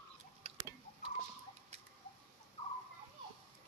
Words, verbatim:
(no speech)